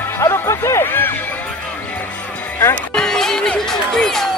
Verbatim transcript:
Allô, Côté hein?